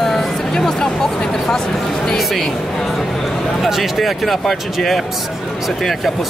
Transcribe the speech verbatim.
Você podia mostrar um pouco da interface do que tem? Sim. A gente tem aqui na parte de apps, você tem aqui a possibilidade